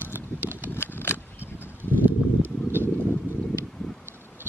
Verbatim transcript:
(no speech)